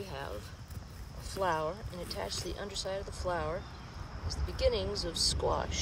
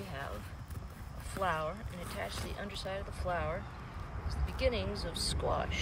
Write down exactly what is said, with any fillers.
We have a flower, and attached to the underside of the flower is the beginnings of squash.